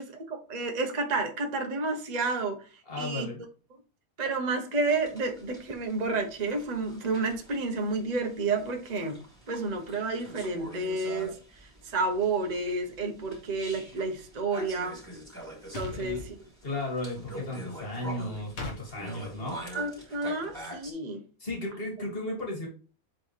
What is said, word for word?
Es, co- eh, es catar, catar demasiado. Y, Ándale. pero más que de, de- de que me emborraché, fue, fue una experiencia muy divertida porque pues uno prueba diferentes sabores, el porqué, la, la historia. Entonces, sí. Claro, de por qué tantos años, cuántos años, ¿no? Ajá, sí. Sí, creo que, creo que me pareció